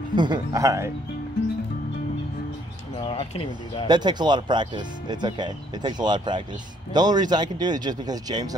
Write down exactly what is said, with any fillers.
Alright. No, I can't even do that. That takes a lot of practice. It's okay. It takes a lot of practice. The only reason I can do it is just because James